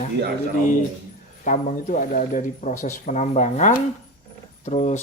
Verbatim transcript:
Iya, jadi tambang itu ada dari proses penambangan, terus